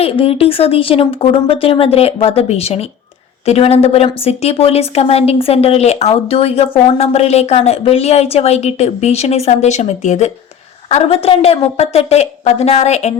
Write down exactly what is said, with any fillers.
V T സതീശനും കുടുംബത്തിനുമെതിരെ വധഭീഷണി. Thiruvananthapuram city police commanding സെന്ററിലെ ഔദ്യോഗിക ഫോൺ നമ്പറിലേക്കാണ് വെള്ളിയാഴ്ച വൈകിട്ട് ഭീഷണി സന്ദേശം എത്തിയത്. അറുപത്തിരണ്ട് മുപ്പത്തെട്ട് പതിനാറ്